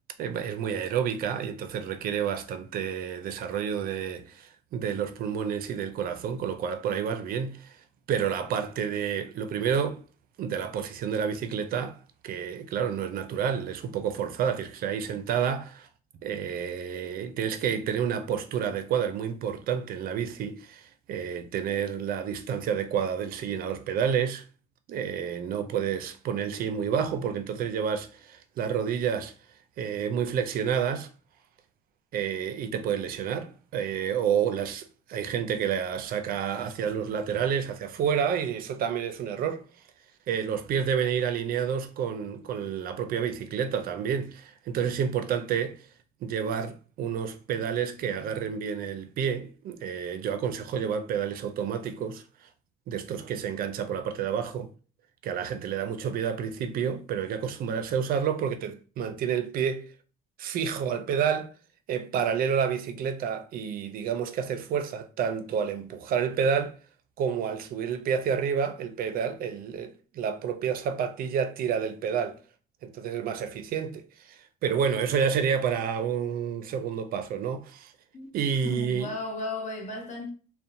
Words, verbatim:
eh, es muy aeróbica y entonces requiere bastante desarrollo de, de los pulmones y del corazón, con lo cual por ahí vas bien. Pero la parte de, lo primero, de la posición de la bicicleta, que claro, no es natural, es un poco forzada, tienes que estar ahí sentada, eh, tienes que tener una postura adecuada, es muy importante en la bici, eh, tener la distancia adecuada del sillín a los pedales, eh, no puedes poner el sillín muy bajo porque entonces llevas las rodillas eh, muy flexionadas, eh, y te puedes lesionar. Eh, o las, hay gente que las saca hacia los laterales, hacia afuera, y eso también es un error. Eh, los pies deben ir alineados con, con la propia bicicleta también. Entonces es importante llevar unos pedales que agarren bien el pie. Eh, yo aconsejo llevar pedales automáticos, de estos que se engancha por la parte de abajo, que a la gente le da mucho miedo al principio, pero hay que acostumbrarse a usarlo porque te mantiene el pie fijo al pedal, eh, paralelo a la bicicleta, y digamos que hacer fuerza tanto al empujar el pedal como al subir el pie hacia arriba, el pedal, el- el- la propia zapatilla tira del pedal. Entonces es más eficiente. Pero bueno, eso ya sería para un segundo paso, ¿no? Y Wow, wow, es bastante.